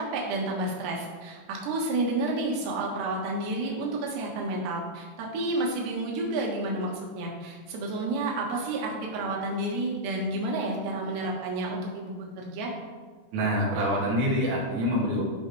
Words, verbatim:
capek dan tambah stres. Aku sering dengar nih soal perawatan diri untuk kesehatan mental, tapi masih bingung juga gimana maksudnya. Sebetulnya apa sih arti perawatan diri dan gimana ya cara menerapkannya untuk ibu bekerja? Nah, perawatan diri artinya memberi